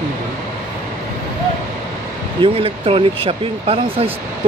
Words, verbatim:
Yung electronic shop, yun parang sa